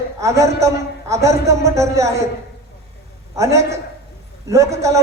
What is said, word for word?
आधारस्तंभ आधारस्तंभ ठरले आहेत. अनेक लोककला